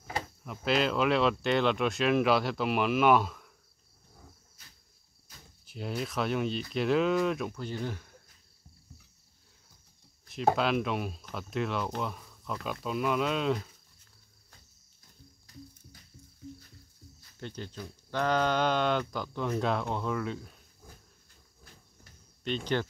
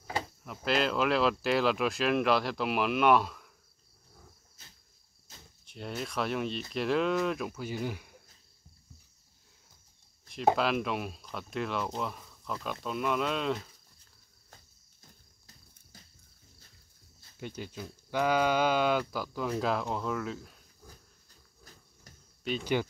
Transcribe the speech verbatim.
bé ô lê ô tê là trâu xuyên rõ theo tôm món nọ chỉ ấy khó dùng gì kia đó trồng phơi gì nữa chỉ ban trồng khó từ là ô khó cả tôm nọ nữa bây giờ chúng ta tạo tuần gà ô hôi lự bây giờ